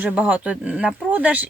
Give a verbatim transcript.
Дуже багато на продаж